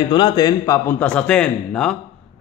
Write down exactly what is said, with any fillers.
Ito natin papunta sa ten, no?